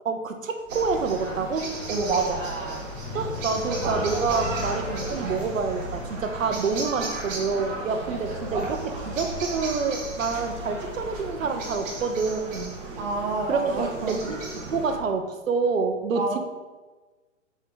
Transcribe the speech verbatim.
어, 그 체코에서 먹었다고? 어, 맞아. 나도 나 내가 나중에 꼭 먹어봐야겠다. 진짜 다 너무 맛있어 보여. 야, 근데 진짜 이렇게 디저트만 잘 추천해주는 사람 잘 없거든. 아, 그래서 맞아. 디포가 잘 없어. 너 아. 지,